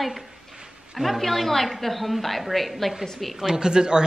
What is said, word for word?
Like, I'm not uh, feeling like the home vibe right like this week. Like, because well, it's our